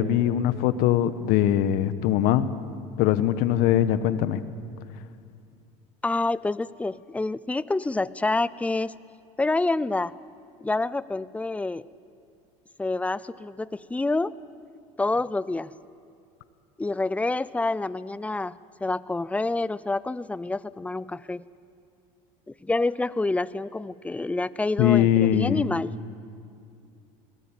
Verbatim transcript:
Vi una foto de tu mamá, pero hace mucho no sé de ella, cuéntame. Ay, pues ves que él sigue con sus achaques, pero ahí anda. Ya de repente se va a su club de tejido todos los días y regresa, en la mañana se va a correr o se va con sus amigas a tomar un café. Ya ves la jubilación como que le ha caído entre bien y Y mal.